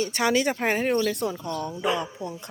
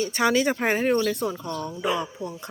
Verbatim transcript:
เช้านี้จะพาให้ดูในส่วนของดอกพวง